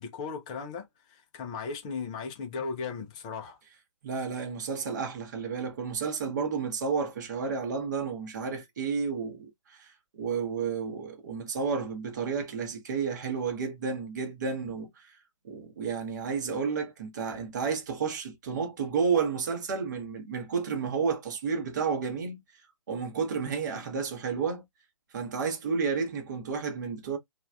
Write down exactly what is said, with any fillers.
ديكور والكلام ده، كان معيشني معيشني الجو جامد بصراحة. لا لا، المسلسل احلى، خلي بالك، والمسلسل برضو متصور في شوارع لندن ومش عارف ايه و... و... و... و- ومتصور بطريقة كلاسيكية حلوة جدا جدا و... ويعني عايز اقول لك، انت انت عايز تخش تنط جوه المسلسل من من من كتر ما هو التصوير بتاعه جميل، ومن كتر ما هي احداثه حلوة. فانت عايز تقول يا ريتني كنت واحد من بتوع